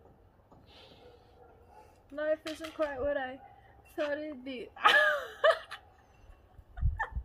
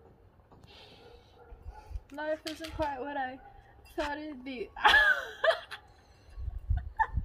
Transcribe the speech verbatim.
Life isn't quite what I thought it'd be.